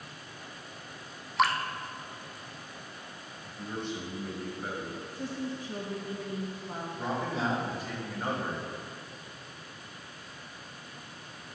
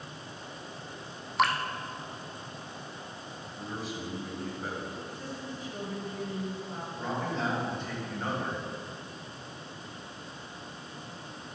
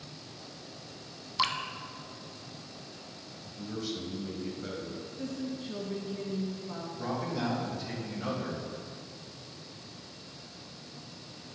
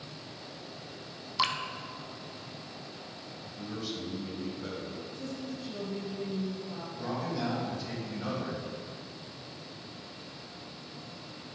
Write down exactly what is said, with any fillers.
Conversely, you may get better. Just as children getting dropping out and taking another.